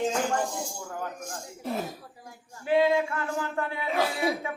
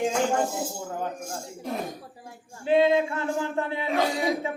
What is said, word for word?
నేనే కాలు అంటానే